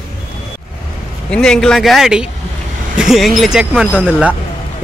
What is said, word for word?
ಇನ್ನು ಎಂಕ್ಲ ಗಾಡಿ ಎಂಗ್ಲಿ ಚೆಕ್ ಮಾಡ್ತಂದಿಲ್ಲ